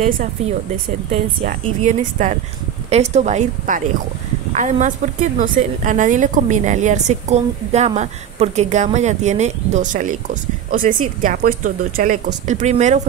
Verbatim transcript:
desafío de sentencia y bienestar, esto va a ir parejo. Además, porque no sé, a nadie le conviene aliarse con Gama, porque Gama ya tiene dos chalecos, o sea, es decir, ya ha puesto dos chalecos. El primero fue